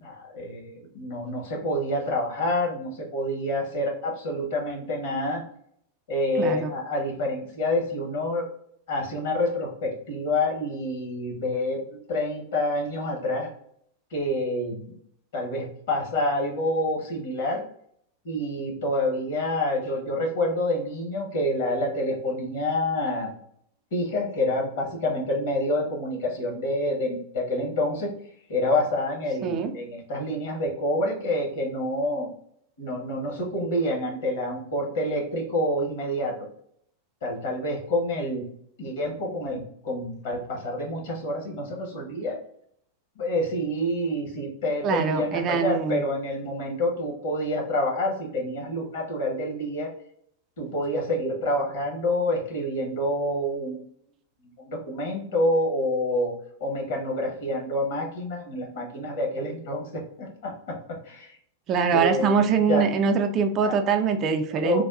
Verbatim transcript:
eh, no, no se podía trabajar, no se podía hacer absolutamente nada, eh, Claro. a, a diferencia de si uno hace una retrospectiva y ve treinta años atrás, que tal vez pasa algo similar y todavía yo, yo recuerdo de niño que la, la telefonía fija, que era básicamente el medio de comunicación de, de- de aquel entonces, era basada en, el, Sí, en estas líneas de cobre que, que no, no, no, no sucumbían ante la, un corte eléctrico inmediato. Tal, tal vez con el tiempo, con el, con, al pasar de muchas horas, si no se resolvía, pues sí, sí te claro, tendían a fallar, eran, pero en el momento tú podías trabajar, si tenías luz natural del día, tú podías seguir trabajando, escribiendo un, un documento o, o mecanografiando a máquina, en las máquinas de aquel entonces, claro, ahora estamos que en, ya en otro tiempo totalmente diferente.